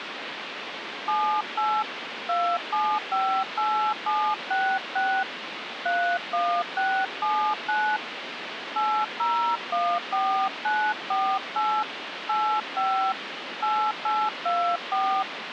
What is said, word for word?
(no speech)